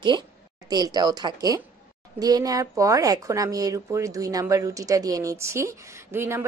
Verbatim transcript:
তেলটাও থাকে। দিয়ে নেওয়ার পর এখন আমি এর উপরে দুই নাম্বার রুটিটা দিয়ে নিচ্ছি। দুই নাম্বার